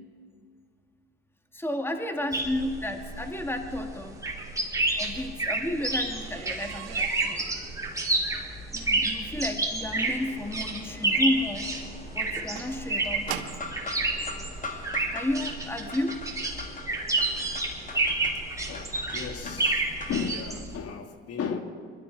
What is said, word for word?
So have you ever looked at have you ever thought of of it? Have you ever looked at your life and be like, "Oh, you, you feel like you are meant for more, you should do more, but you are not sure about it." Can you have you? Yes, yeah, I've been